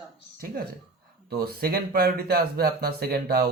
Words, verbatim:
ঠিক আছে। তো সেকেন্ড প্রায়োরিটিতে আসবে আপনার সেকেন্ড হাউস,